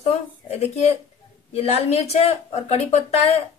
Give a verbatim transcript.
तो देखिए ये लाल मिर्च है और कड़ी पत्ता है